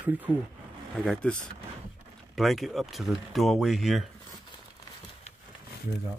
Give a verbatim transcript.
pretty cool. I got this blanket up to the doorway here. There's our